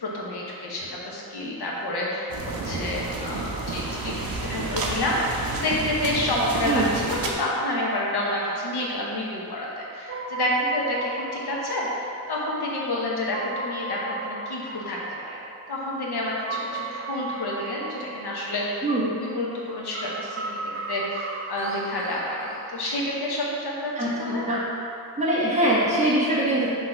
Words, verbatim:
প্রথম এ এডুকেশন, তারপর স্কিল, তারপরে হচ্ছে আ যে স্কিল গুলো দিলাম। দেখতে বেশ চমৎকার লাগছে। তখন আমি ব্যাপারটা উনার কাছে নিয়ে গেলাম রিভিউ করাতে। যে দেখেন তো এটা কি এখন ঠিক আছে? তখন তিনি বললেন যে, "দেখো তুমি দেখো এখানে কি ভুল থাকতে পারে।" তখন তিনি আমার কিছু, কিছু ভুল ধরে দিলেন যেটা কিনা আসলে হুম। খুবই গুরুত্বপূর্ণ ছিল একটা সিভি দেখতে আ লেখার ব্যাপারে। তো সেই ক্ষেত্রে সবকিছু আপনার ঠিক আচ্ছা, হলো? আ মানে হ্যাঁ, সেই বিষয়টা কিন্তু